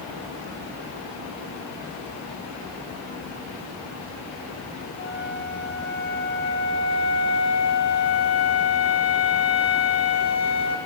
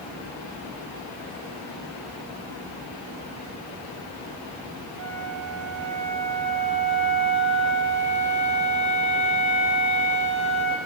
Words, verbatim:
(no speech)